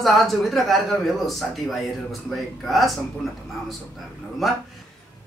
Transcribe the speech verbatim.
आज मित्र कार्यक्रम हेलो साथीभाइहरू बस्नुभएका सम्पूर्ण तमाम श्रोताबिनहरुमा